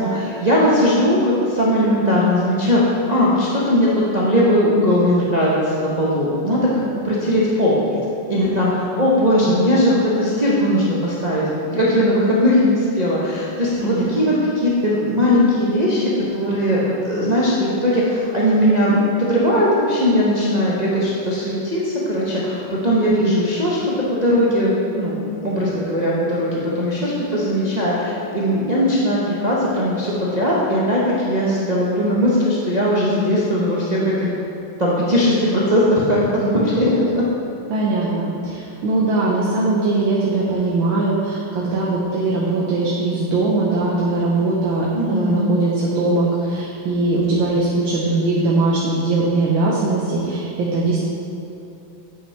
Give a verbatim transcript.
Я вот сижу, вот самое элементарное, замечаю: а, что-то мне тут там левый угол не нравится на полу, надо как бы протереть пол. Или там: о боже, мне же вот эту стирку нужно поставить, как я на выходных не успела. То есть вот такие вот какие-то маленькие вещи, которые, вот, э, знаешь, и в итоге они меня подрывают вообще, я начинаю бегать, что-то суетиться, короче. Потом я вижу еще что-то по дороге, ну, образно говоря, по дороге, потом еще что-то замечаю, и я начинаю отвлекаться прям на всё подряд. И опять-таки я себя ловлю на мысли, что я уже задействована во всех этих там пяти-шести процентах как мышления. Понятно. Ну да, на самом деле я тебя понимаю, когда вот ты работаешь из дома, да, твоя работа э, Мгм. находится дома, к- и у тебя есть куча других домашних дел и обязанностей, это действительно